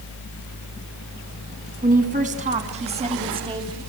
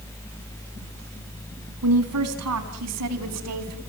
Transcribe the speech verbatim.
When he first talked, he said he would stay